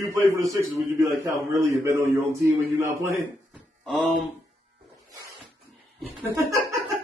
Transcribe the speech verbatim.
If you play for the Sixers, would you be like Calvin Ridley and bet on your own team when you're not playing? Um.